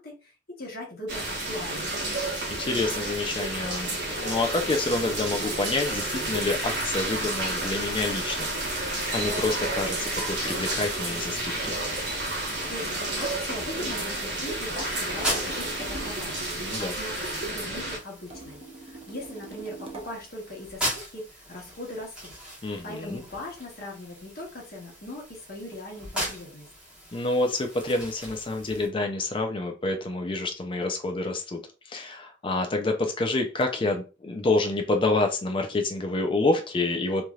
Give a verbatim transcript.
и держать выбор актуальным. Интересное замечание. Ну а как я все равно тогда могу понять, действительно ли акция выгодна для меня лично, а не просто кажется такой привлекательной из-за скидки? Да. Обычной. Если, например, покупаешь только из-за скидки, расходы растут. Mm-hmm. Поэтому важно сравнивать не только цену, но и свою реальную потребность. Ну вот свои потребности на самом деле, да, не сравниваю, поэтому вижу, что мои расходы растут. А тогда подскажи, как я должен не поддаваться на маркетинговые уловки и вот